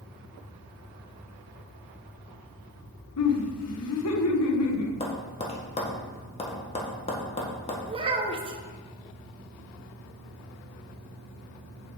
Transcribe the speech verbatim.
Mouse.